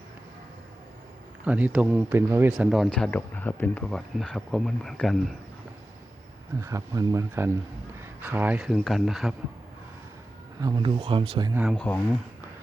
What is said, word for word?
อันนี้ตรงเป็นพระเวสสันดรชาดกนะครับเป็นประวัตินะครับก็เหมือนเหมือนกันนะครับเหมือนเหมือนกันคล้ายคลึงกันนะครับเรามาดูความสวยงามของ